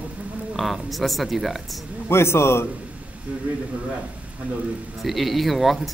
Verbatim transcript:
Um, so let's not do that. Wait, so... So you can walk into